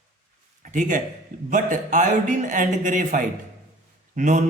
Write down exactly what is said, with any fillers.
ठीक है, but iodine and graphite non